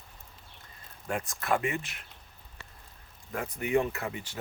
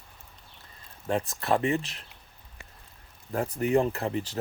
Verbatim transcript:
That's cabbage. That's the young cabbage.